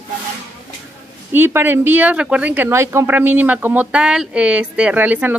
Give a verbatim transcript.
Y para envíos, recuerden que no hay compra mínima como tal, este, realizan los